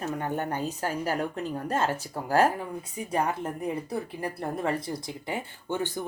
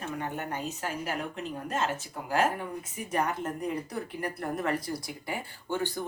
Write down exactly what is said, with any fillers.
நம்ம நல்லா நைஸாக இந்த அளவுக்கு நீங்கள் வந்து அரைச்சிக்கோங்க. நம்ம மிக்ஸி ஜார்லேருந்து எடுத்து ஒரு கிண்ணத்தில் வந்து வலிச்சு வச்சுக்கிட்டேன். ஒரு சு